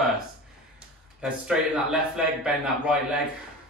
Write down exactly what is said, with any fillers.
First, let's straighten that left leg, bend that right leg.